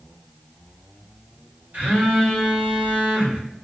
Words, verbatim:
(no speech)